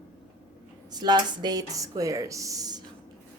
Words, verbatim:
slash date squares.